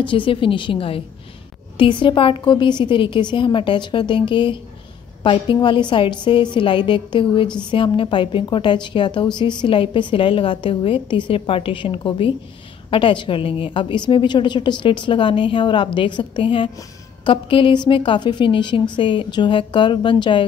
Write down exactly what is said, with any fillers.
अच्छे से फिनिशिंग आए। तीसरे पार्ट को भी इसी तरीके से हम अटैच कर देंगे पाइपिंग वाली साइड से सिलाई देखते हुए, जिससे हमने पाइपिंग को अटैच किया था उसी सिलाई पे सिलाई लगाते हुए तीसरे पार्टीशन को भी अटैच कर लेंगे। अब इसमें भी छोटे छोटे स्लिट्स लगाने हैं और आप देख सकते हैं कप के लिए इसमें काफ़ी फिनिशिंग से जो है कर्व बन जाएगा।